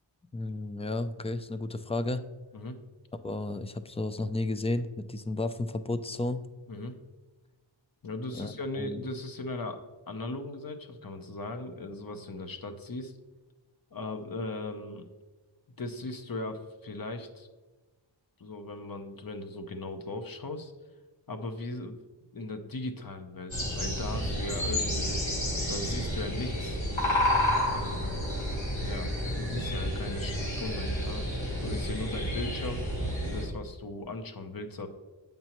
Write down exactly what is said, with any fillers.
Hm, ja, okay, ist eine gute Frage. Mhm. Aber ich habe sowas noch nie gesehen mit diesen Waffenverbotszonen. Mhm. Ja, das ist Ja, ja nie, das ist in einer analogen Gesellschaft, kann man so sagen, äh, sowas du in der Stadt siehst. Aber ähm, das siehst du ja vielleicht so, wenn man, wenn du so genau drauf schaust, aber wie in der digitalen Welt, weil da hast du ja irgendwie, da siehst du ja nichts. Also, ja, du siehst ja keine Strukturen dahinter. Du siehst ja nur dein Bildschirm, das, was du anschauen willst.